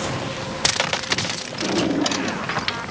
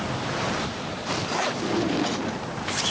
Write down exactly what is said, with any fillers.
(no speech)